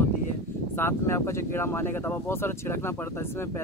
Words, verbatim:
होती है। साथ में आपका जो कीड़ा मारने का दवा बहुत सारा छिड़कना पड़ता है, इसमें